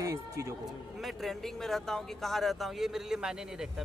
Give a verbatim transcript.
हैं इस चीज़ों को। मैं ट्रेंडिंग में रहता हूँ कि कहाँ रहता हूँ ये मेरे लिए मायने नहीं रखता।